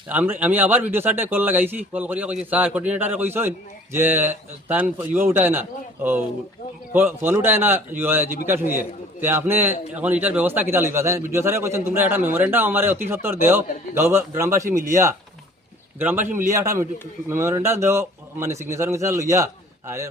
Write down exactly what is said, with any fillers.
আমি আবার video সার্টে call লাগাইছি, কল করিয়া কইছি স্যার কোঅর্ডিনেটরে কইছই যে তান ইউ উঠায় না, ও ফোন উঠায় না জীবিকা শুয়ে, তে আপনি এখন এটার ব্যবস্থা কিটা লইবা? ভিডিও সারে কইছেন তোমরা একটা মেমোরেন্ডাম আমার অতি সত্তর দেও, গ্রামবাসী মিলিয়া গ্রামবাসী মিলিয়া একটা মেমোরেন্ডাম দেও, মানে সিগনেচার মিগনেচার লইয়া। আর